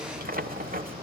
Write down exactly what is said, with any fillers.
(no speech)